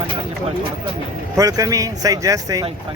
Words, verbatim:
फळ कमी आहे, साईज जास्त आहे.